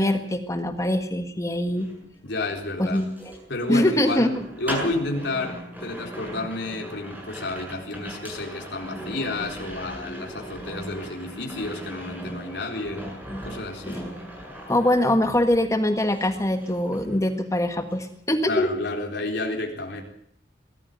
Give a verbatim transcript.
verte cuando apareces y ahí... Ya, es verdad. Pues... Pero bueno, igual, igual puedo intentar teletransportarme pues, a habitaciones que sé que están vacías o a las azoteas de los edificios que normalmente no hay nadie, cosas así. O bueno, o mejor directamente a la casa de tu, de tu pareja, pues. Claro, claro, de ahí ya directamente.